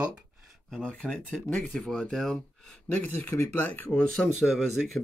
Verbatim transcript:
up, and I connect it negative wire down. Negative can be black, or on some servers it can